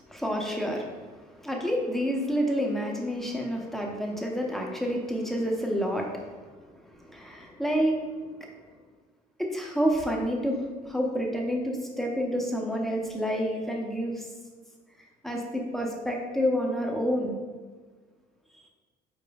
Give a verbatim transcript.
For sure. At least these little imagination of the adventure that actually teaches us a lot. Like it's how funny to how pretending to step into someone else's life and gives us the perspective on our own.